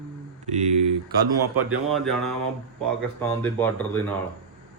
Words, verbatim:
ਤੇ ਕੱਲ ਨੂੰ ਆਪਾਂ ਜਮਾਂ ਜਾਣਾ ਵਾ ਪਾਕਿਸਤਾਨ ਦੇ ਬਾਰਡਰ ਦੇ ਨਾਲ।